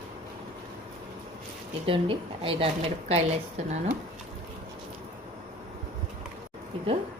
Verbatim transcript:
ఇదండి ఐదారు మిరపకాయలు వేస్తున్నాను. ఇది